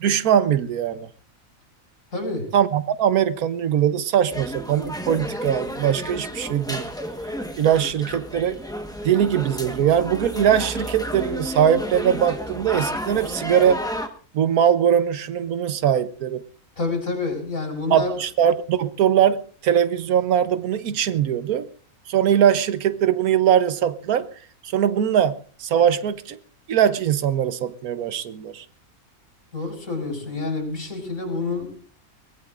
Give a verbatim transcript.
düşman bildi yani. Tabii. Tamamen Amerika'nın uyguladığı saçma sapan bir politika. Başka hiçbir şey değil. İlaç şirketleri deli gibi zehirliyor. Yani bugün ilaç şirketlerinin sahiplerine baktığında eskiden hep sigara, bu Marlboro'nun şunun bunun sahipleri. Tabii tabii. Yani bunlar altmışlarda doktorlar televizyonlarda bunu için diyordu. Sonra ilaç şirketleri bunu yıllarca sattılar. Sonra bununla savaşmak için ilaç insanlara satmaya başladılar. doğru söylüyorsun. Yani bir şekilde bunun